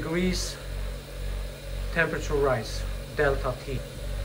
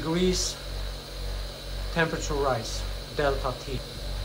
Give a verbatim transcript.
degrees temperature rise, delta T.